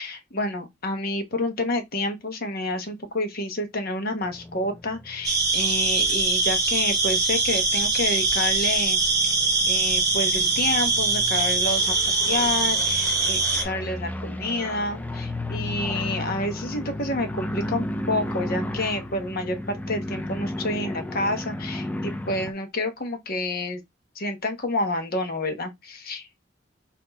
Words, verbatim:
Bueno, a mí por un tema de tiempo se me hace un poco difícil tener una mascota, eh, y ya que pues sé que tengo que dedicarle eh, pues el tiempo, sacarlos a pasear, eh, darles la comida y a veces siento que se me complica un poco ya que pues la mayor parte del tiempo no estoy en la casa y pues no quiero como que sientan como abandono, ¿verdad?